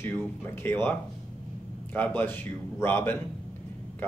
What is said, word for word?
you, Michaela. God bless you, Robin.